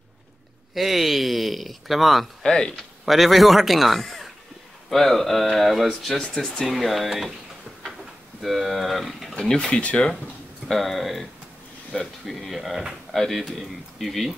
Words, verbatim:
Hey, Clement. Hey. What are you working on? Well, uh, I was just testing uh, the, um, the new feature uh, that we uh, added in Eevee.